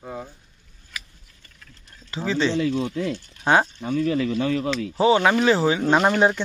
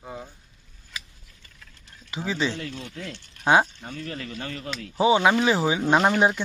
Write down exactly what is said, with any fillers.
ঠুকি দে হ্যাঁ নামিবে লাগিব নামিব পাবি হো নামিলে হইল না নামিলে